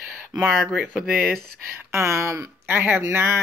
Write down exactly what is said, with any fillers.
Margaret for this. Um, I have not